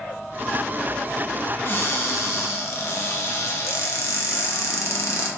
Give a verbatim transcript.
(no speech)